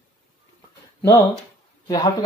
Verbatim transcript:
Now we have to